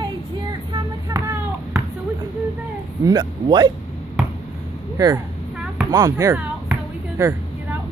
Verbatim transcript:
Hey, Jared, time to come out so we can do this. No, what? Yeah. Here, Mom, here. Out so we can here.